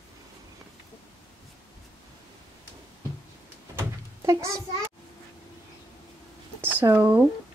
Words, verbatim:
Thanks. So